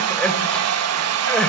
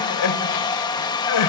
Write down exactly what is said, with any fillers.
(no speech)